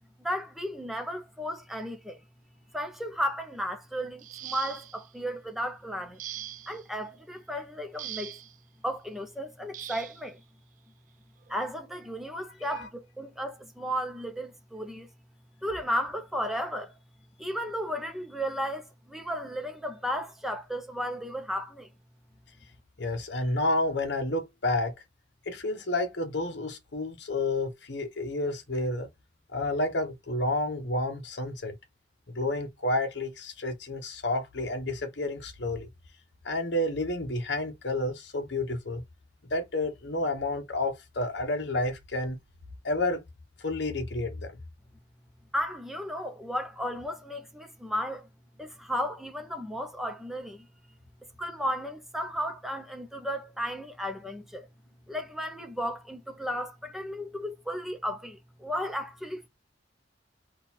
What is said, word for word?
that we never forced anything. Friendship happened naturally, smiles appeared without planning, and every day felt like a mix of innocence and excitement. As if the universe kept gifting us small little stories to remember forever, even though we didn't realize we were living the best chapters while they were happening. Yes, and now when I look back, it feels like uh, those uh, schools uh, few years were uh, like a long warm sunset, glowing quietly, stretching softly, and disappearing slowly, and uh, leaving behind colors so beautiful that uh, no amount of the adult life can ever fully recreate them. And you know what almost makes me smile is how even the most ordinary school mornings somehow turned into the tiny adventure. Like when we walked into class pretending to be fully awake while actually